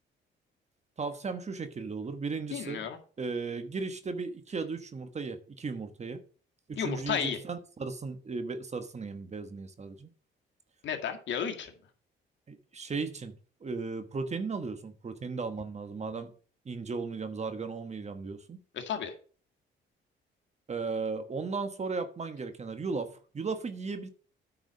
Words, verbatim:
Tavsiyem şu şekilde olur. Birincisi Dinliyorum. e, girişte bir iki ya da üç yumurta ye. İki yumurta ye. Üçüncü Yumurta iyi. yiyeceksen sarısın, e, be- sarısını ye, beyazını ye sadece. Neden? Yağı için mi? E, Şey için e, proteinini alıyorsun. Proteini de alman lazım. Madem ince olmayacağım, zargan olmayacağım diyorsun. E tabi. E, Ondan sonra yapman gerekenler yulaf. Yulafı yiyebil